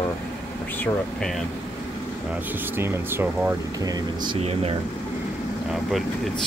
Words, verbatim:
Our, our syrup pan. Uh, it's just steaming so hard you can't even see in there. Uh, but it's